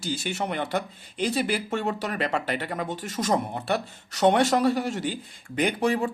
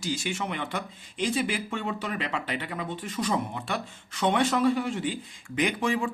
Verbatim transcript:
সেই সময় অর্থাৎ এই যে বেগ পরিবর্তনের ব্যাপারটা এটাকে আমরা বলছি সুষম, অর্থাৎ সময়ের সঙ্গে সঙ্গে যদি বেগ পরিবর্তন